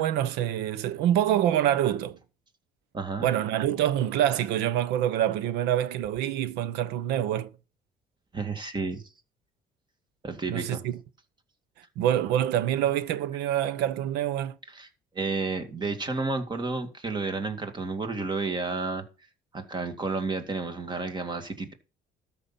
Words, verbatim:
Bueno, se, se- un poco como Naruto. Ajá. Bueno, Naruto es un clásico. Yo me acuerdo que la primera vez que lo vi fue en Cartoon Network. Sí, lo No sé típico. si vos, vos también lo viste por primera vez en Cartoon Network. Eh, de hecho, no me acuerdo que lo dieran en Cartoon Network, yo lo veía acá en Colombia, tenemos un canal que se llama City.